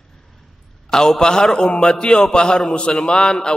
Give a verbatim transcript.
او په هر امتی او په هر مسلمان او